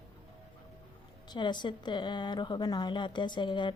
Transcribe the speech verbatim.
চারা আছে রহবে না হলে হাতে আছে এক